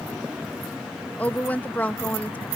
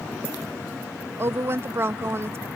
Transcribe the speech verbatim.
Over went the Bronco on the top.